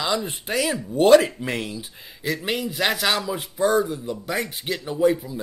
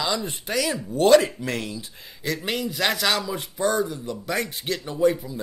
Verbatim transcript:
I understand what it means. It means that's how much further the bank's getting away from the